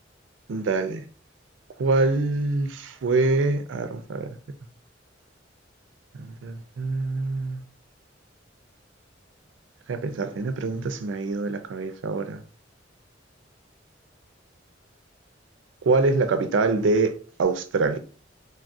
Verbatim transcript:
Dale. ¿Cuál fue? A ver, vamos a ver. Espera. Déjame pensar, una pregunta se me ha ido de la cabeza ahora. ¿Cuál es la capital de Australia?